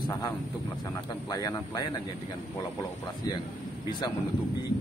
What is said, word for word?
usaha untuk melaksanakan pelayanan-pelayanan yang dengan pola-pola operasi yang bisa menutupi